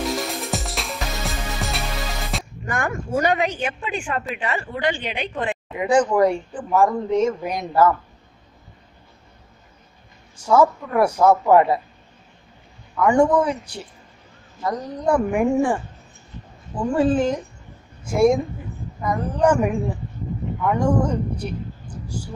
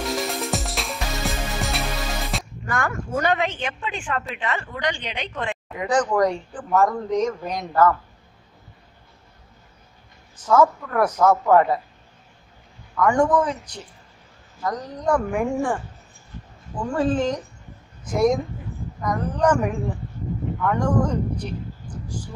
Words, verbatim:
நாம் உணவை எப்படி சாப்பிட்டால் உடல் எடை குறை? எடை குறைக்கு மருந்தே வேண்டாம். சாப்பிட்ற சாப்பாடை அனுபவிச்சு நல்லா மென்று உமிழ்நீர் சேர்ந்து நல்லா மென்று அனுபவிச்சு